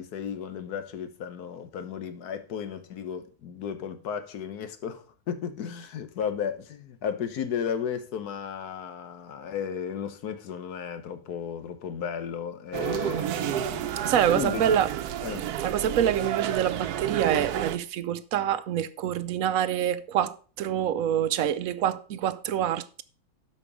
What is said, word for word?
sei con le braccia che stanno per morire, ma e poi non ti dico due polpacci che mi escono. Vabbè, a prescindere da questo, ma è uno strumento secondo me troppo, troppo bello. E... Sai, la cosa bella, la cosa bella che mi piace della batteria è la difficoltà nel coordinare quattro, eh, cioè le quatt- i quattro arti